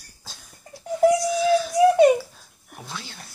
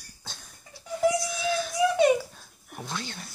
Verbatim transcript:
What are you doing? What are you